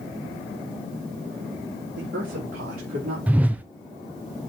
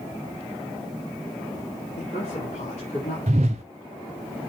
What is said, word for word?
The earthen pot could not